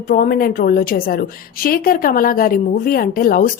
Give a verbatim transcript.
Prominent రోల్లో చేశారు. శేఖర్ కమల గారి మూవీ అంటే లవ్